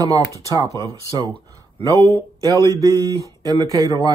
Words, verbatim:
come off the top of it. So no L E D indicator light.